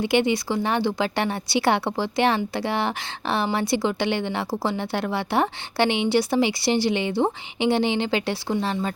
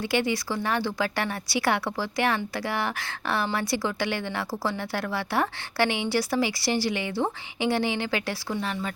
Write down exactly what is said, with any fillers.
అందుకే తీసుకున్న దుపట్టా నచ్చి, కాకపోతే అంతగా మంచి కొట్టలేదు నాకు కొన్న తర్వాత. కానీ ఏం చేస్తాం, ఎక్స్చేంజ్ లేదు, ఇంకా నేనే పెట్టేసుకున్నాను అనమాట.